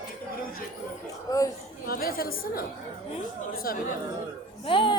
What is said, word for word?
Abi sarılsana. Hı? Musa bile.